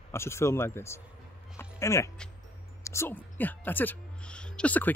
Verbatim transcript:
I should film like this. Anyway, so yeah, that's it. Just a quick